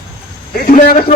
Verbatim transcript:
এই July August